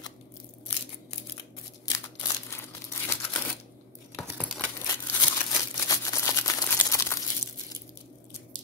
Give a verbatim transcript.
(no speech)